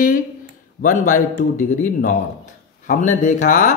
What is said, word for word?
One by two degree north. हमने देखा